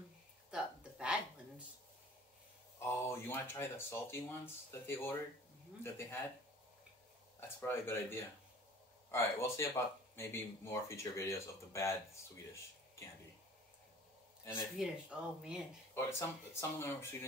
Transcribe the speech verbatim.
The the bad ones. Oh, you want to try the salty ones that they ordered? Mm-hmm. That they had? That's probably a good idea. Alright, we'll see about maybe more future videos of the bad Swedish candy. And Swedish, if, oh man. Or some, some of them are Swedish.